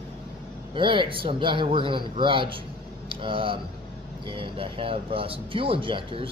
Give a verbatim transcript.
Alright, so I'm down here working on the garage, um, and I have uh, some fuel injectors